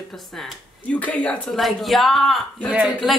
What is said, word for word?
percent. You can't y'all to like y'all, yeah, like